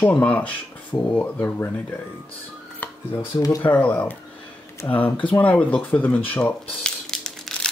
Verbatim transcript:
Shaun Marsh for the Renegades is our silver parallel. Because um, when I would look for them in shops,